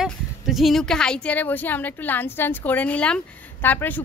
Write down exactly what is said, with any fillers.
তো ঝিনুককে হাই চেয়ারে বসে আমরা একটু লাঞ্চ টাঞ্চ করে নিলাম। তারপরে